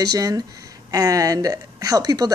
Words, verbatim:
vision and help people to